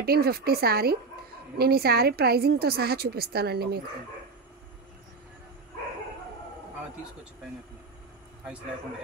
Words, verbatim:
Thirteen fifty sari. నేను ఈ శారీ ప్రైజింగ్తో సహా చూపిస్తానండి మీకు.